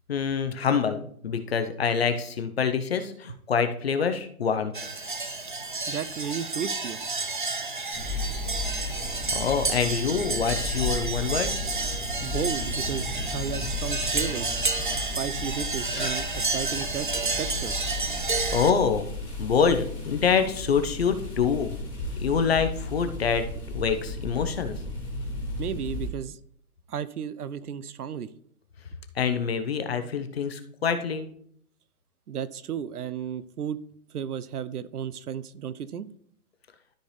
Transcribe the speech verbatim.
Hmm, humble because I like simple dishes, quiet flavors, warmth. That really suits you. Oh, and you? What's your one word? Bold because I like strong flavors, spicy dishes, and exciting tex- textures. Oh, bold. That suits you too. You like food that wakes emotions. Maybe because I feel everything strongly. And maybe I feel things quietly. That's true, and food flavors have their own strengths, don't you think?